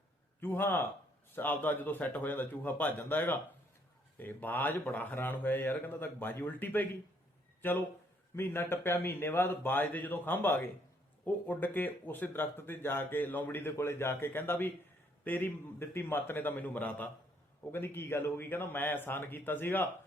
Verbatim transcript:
ਚੂਹਾ ਆਪਦਾ ਜਦੋਂ ਸੈੱਟ ਹੋ ਜਾਂਦਾ ਚੂਹਾ ਭੱਜ ਜਾਂਦਾ ਹੈਗਾ। ਤੇ ਬਾਜ ਬੜਾ ਹੈਰਾਨ ਹੋਇਆ ਯਾਰ, ਕਹਿੰਦਾ ਤਾਂ ਬਾਜੀ ਉਲਟੀ ਪੈ ਗਈ। ਚਲੋ ਮਹੀਨਾ ਟੱਪਿਆ, ਮਹੀਨੇ ਬਾਅਦ ਬਾਜ ਦੇ ਜਦੋਂ ਖੰਭ ਆ ਗਏ, ਉਹ ਉੱਡ ਕੇ ਉਸੇ ਦਰਖਤ ਤੇ ਜਾ ਕੇ ਲੌਂਬੜੀ ਦੇ ਕੋਲੇ ਜਾ ਕੇ ਕਹਿੰਦਾ ਵੀ ਤੇਰੀ ਦਿੱਤੀ ਮੱਤ ਨੇ ਤਾਂ ਮੈਨੂੰ ਮਰਾਤਾ। ਉਹ ਕਹਿੰਦੀ ਕੀ ਗੱਲ ਹੋ ਗਈ? ਕਹਿੰਦਾ ਮੈਂ ਅਹਿਸਾਨ ਕੀਤਾ ਸੀਗਾ